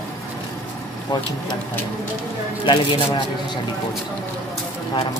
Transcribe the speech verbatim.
fortune plant na rin. Lalagay naman natin siya sa likod para